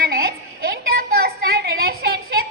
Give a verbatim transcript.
Interpersonal relationship